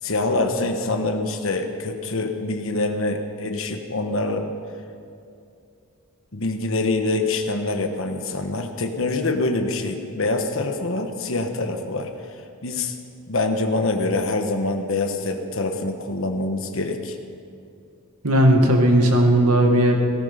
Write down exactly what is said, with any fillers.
Siyahlarsa insanların işte kötü bilgilerine erişip onların bilgileriyle işlemler yapan insanlar. Teknoloji de böyle bir şey. Beyaz tarafı var, siyah tarafı var. Biz bence bana göre her zaman beyaz tarafını kullanmamız gerek. Yani tabii insanın daha bir